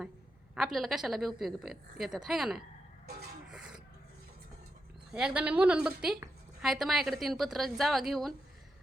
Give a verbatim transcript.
आपल्याला कशाला बी उपयोगी येतात आहे का नाही. एकदा मी म्हणून बघते हाय तर माझ्याकडे तीन पत्र जावा घेऊन